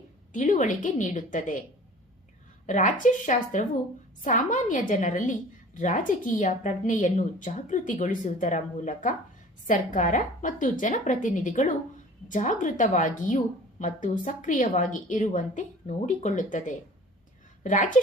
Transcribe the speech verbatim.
ತಿಳುವಳಿಕೆ ನೀಡುತ್ತದೆ. ರಾಜ್ಯಶಾಸ್ತ್ರವು ಸಾಮಾನ್ಯ ಜನರಲ್ಲಿ ರಾಜಕೀಯ ಪ್ರಜ್ಞೆಯನ್ನು ಜಾಗೃತಿಗೊಳಿಸುವುದರ ಮೂಲಕ ಸರ್ಕಾರ ಮತ್ತು ಜನಪ್ರತಿನಿಧಿಗಳು ಜಾಗೃತವಾಗಿಯೂ ಮತ್ತು ಸಕ್ರಿಯವಾಗಿ ಇರುವಂತೆ ನೋಡಿಕೊಳ್ಳುತ್ತದೆ. ರಾಜ್ಯ